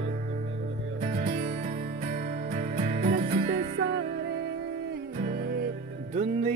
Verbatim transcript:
दुनिया